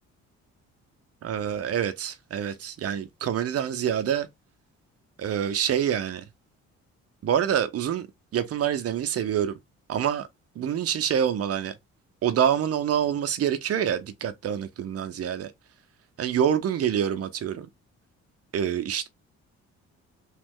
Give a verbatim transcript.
Ee, evet, evet. Yani komediden ziyade e, şey yani. Bu arada uzun yapımlar izlemeyi seviyorum. Ama bunun için şey olmalı hani. Odağımın ona olması gerekiyor ya dikkat dağınıklığından ziyade. Yani yorgun geliyorum atıyorum. Ee, işte